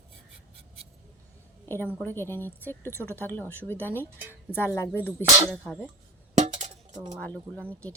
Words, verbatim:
এরকম করে কেটে নিচ্ছে, একটু ছোট থাকলে অসুবিধা নেই, যার লাগবে দু পিস করে খাবে। তো আলুগুলো আমি কেটে